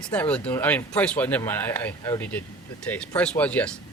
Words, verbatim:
It's not really doing, I mean, price-wise, never mind, I, I already did the taste. Price-wise, yes,